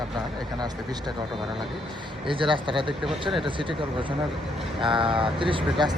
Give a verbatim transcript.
আপনার এখানে আসতে বিশ টাকা অটো ভাড়া লাগে। এই যে রাস্তাটা দেখতে পাচ্ছেন, এটা সিটি কর্পোরেশনের তিরিশ ফিট রাস্তা।